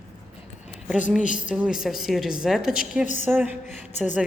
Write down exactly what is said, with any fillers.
Розмістилися всі розеточки, все. Це